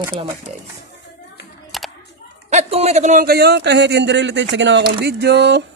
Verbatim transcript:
Salamat guys. At kung may katanungan kayo kahit hindi related sa ginawa kong video,